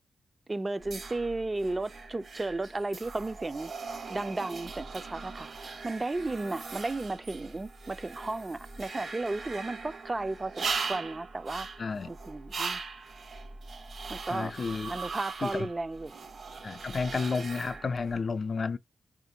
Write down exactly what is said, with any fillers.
Emergency รถฉุกเฉิน รถอะไรที่เขามีเสียงดัง ๆ เสียงชัด ๆ อะค่ะ มันได้ยินน่ะ มันได้ยินมาถึง มาถึงห้องอะ ในขณะที่เรารู้สึกว่ามันก็ไกลพอสมควรนะ แต่ว่า ใช่ อื้อฮือ มันใชก็ ่ คือ อานุภาพคก็ือกรุนแรงอยู่ ำ อ่า กำแพงกันลมนะครับ กำแพงกันลมตรงนั้น